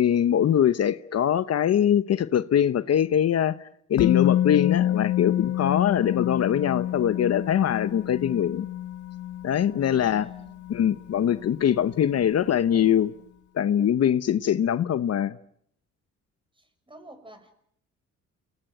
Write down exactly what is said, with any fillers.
Thì mỗi người sẽ có cái cái thực lực riêng và cái cái, a, cái điểm nổi bật riêng á, mà, kiểu, cũng khó là để mà gom lại với nhau, xong rồi, kiểu, để thái hòa được một cây tiên nguyện. Đấy, nên là, ừm, mọi người cũng kỳ vọng phim này rất là nhiều, toàn diễn viên xịn xịn đóng không mà. Có một, à